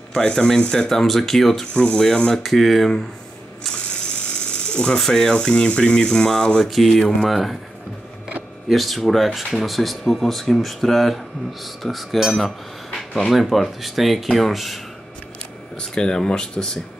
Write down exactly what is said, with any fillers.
Pá, e também detectámos aqui outro problema, que o Rafael tinha imprimido mal aqui uma, estes buracos, que eu não sei se te vou conseguir mostrar, se, se calhar não, pronto, não importa, isto tem aqui uns, se calhar mostro assim.